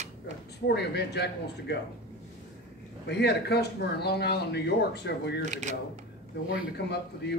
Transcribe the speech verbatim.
sporting event Jack wants to go. But he had a customer in Long Island, New York several years ago that wanted to come up for the U